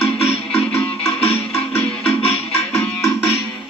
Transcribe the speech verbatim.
(no speech)